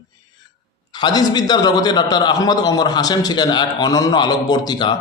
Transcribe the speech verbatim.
হাদিস বিদ্যার জগতে ডক্টর আহমদ ওমর হাশেম ছিলেন এক অনন্য আলোকবর্তিকা।